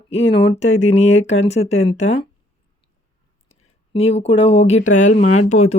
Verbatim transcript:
ಈ ನೋಡ್ತಾ ಇದ್ದೀನಿ ಹೇಗೆ ಕಾಣಿಸುತ್ತೆ ಅಂತ. ನೀವು ಕೂಡ ಹೋಗಿ ಟ್ರಯಲ್ ಮಾಡ್ಬೋದು.